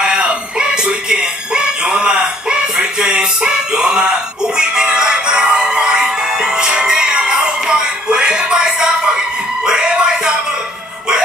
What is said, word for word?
Out, tweaking, you and my free drinks, you and my. Well, we did it like for the whole party. Shut down the whole party. Where everybody stop fucking. Where everybody stop fucking.